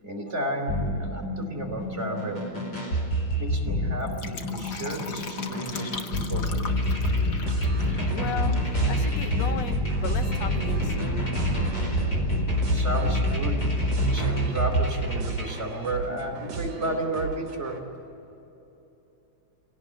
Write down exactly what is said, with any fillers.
Anytime, uh, talking about travel makes me happy to share these experiences with people like you. Well, I should get going, but let's talk again soon. Sounds good. Safe travels when you go somewhere and enjoy planning our adventure.